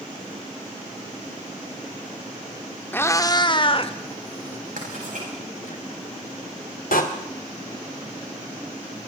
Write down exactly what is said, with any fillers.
(no speech)